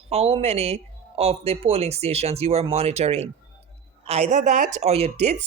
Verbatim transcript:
how many of the polling stations you were monitoring. Either that or you did